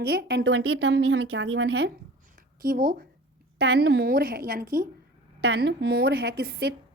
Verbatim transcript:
and twenty term में हमें क्या गिवन है कि वो टेन मोर है, यानी कि टेन मोर है किससे,